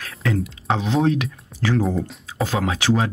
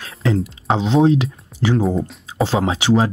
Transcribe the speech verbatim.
and avoid, you know, of a mature